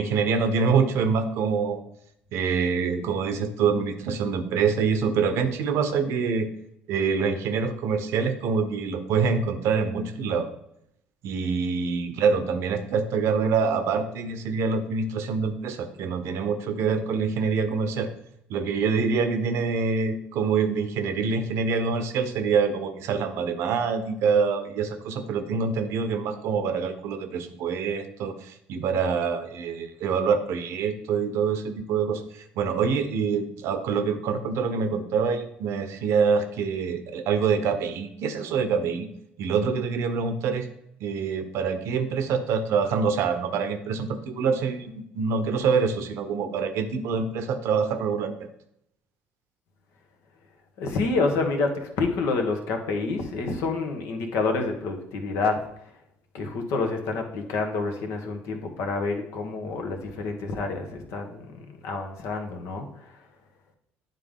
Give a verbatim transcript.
Ingeniería no tiene mucho, es más como, eh, como dices tú, administración de empresas y eso, pero acá en Chile pasa que eh, los ingenieros comerciales como que los puedes encontrar en muchos lados. Y claro, también está esta carrera aparte que sería la administración de empresas, que no tiene mucho que ver con la ingeniería comercial. Lo que yo diría que tiene de- como de ingeniería y la ingeniería comercial sería como quizás las matemáticas y esas cosas, pero tengo entendido que es más como para cálculos de presupuesto y para eh, evaluar proyectos y todo ese tipo de cosas. Bueno, oye, eh, ah, con lo que, con respecto a lo que me contabas, me decías que eh, algo de K P I. ¿Qué es eso de K P I? Y lo otro que te quería preguntar es eh, ¿para qué empresa estás trabajando? O sea, no para qué empresa en particular, si no quiero saber eso, sino como para qué tipo de empresas trabajas regularmente. Sí, o sea, mira, te explico lo de los K P Is. Es- son indicadores de productividad que justo los están aplicando recién hace un tiempo para ver cómo las diferentes áreas están avanzando, ¿no?